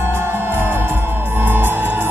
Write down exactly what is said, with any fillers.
(no speech)